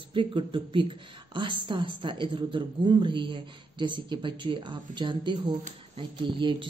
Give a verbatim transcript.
pretty good to pick. आस्ता आस्ता इधर उधर घूम रही है, जैसे कि बच्चे आप जानते हो कि ये